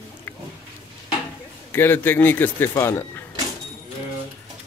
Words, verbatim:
Quelle technique, Stéphane?